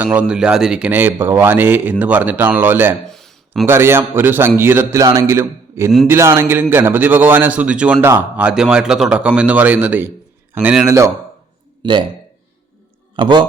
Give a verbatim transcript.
പ്രശ്നങ്ങളൊന്നും ഇല്ലാതിരിക്കണേ ഭഗവാനേ എന്ന് പറഞ്ഞിട്ടാണല്ലോ അല്ലേ. നമുക്കറിയാം, ഒരു സംഗീതത്തിലാണെങ്കിലും എന്തിലാണെങ്കിലും ഗണപതി ഭഗവാനെ സ്തുതിച്ചുകൊണ്ടാ ആദ്യമായിട്ടുള്ള തുടക്കം എന്ന് പറയുന്നതേ. അങ്ങനെയാണല്ലോ അല്ലേ. അപ്പോൾ